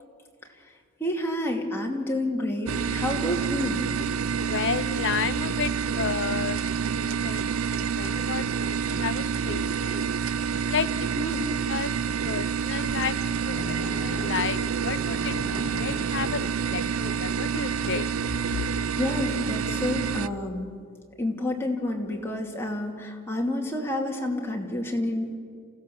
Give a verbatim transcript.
Hey, hi, I'm doing great. How about you? Well, I'm a bit uh, confused because I was thinking, like, if you discuss personal life with life, what would it be? Let's have a reflect on that. What do you say? Right, that's so um, important one because uh, I'm also have a, some confusion in